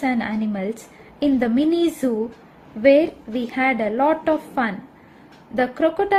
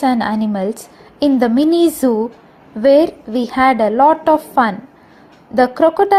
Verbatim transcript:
and animals in the mini zoo where we had a lot of fun. The crocodile